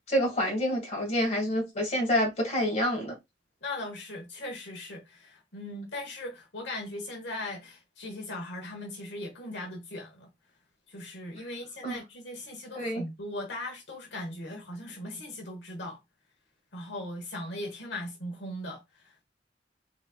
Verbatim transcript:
这个环境和条件还是和现在不太一样的。那倒是，确实是，嗯，但是我感觉现在这些小孩儿他们其实也更加的卷了，就是因为现在嗯，这些信息都对，很多，大家是都是感觉好像什么信息都知道，然后想的也天马行空的，